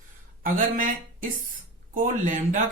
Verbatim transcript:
अगर मैं इसको लैम्डा